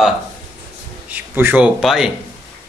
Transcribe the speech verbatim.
十不相敗。